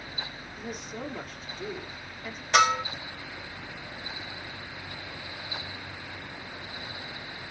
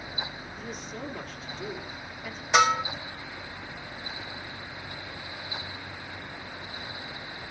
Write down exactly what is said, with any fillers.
He has so much to do. And